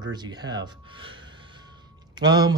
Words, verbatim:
you have. Um,